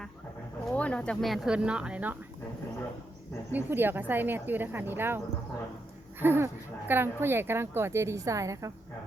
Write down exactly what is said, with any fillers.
โอ้ยนอกจากแมนเพิ่นเนาะอะไรเนาะนี่ผู้เดียวกับไซแมทอยู่นะคะนี่เล่ากำลังพ่อใหญ่กำลังกอดเจดีย์ทรายนะครับ